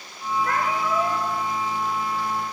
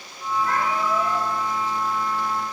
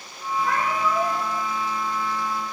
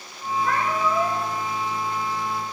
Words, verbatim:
(no speech)